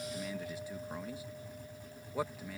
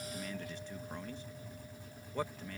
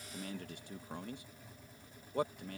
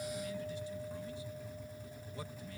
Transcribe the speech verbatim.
demanded his two cronies. What demanded?